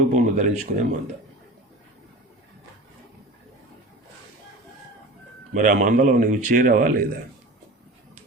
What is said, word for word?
రూపంలో ధరించుకునే మంద. మరి ఆ మందలో నువ్వు చేరావా లేదా?